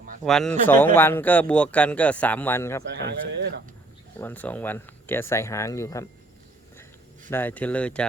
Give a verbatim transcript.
วันสองวันก็บวกกันก็สามวันครับวันสองวันแกใส่หางอยู่ครับได้เทเลอร์จาก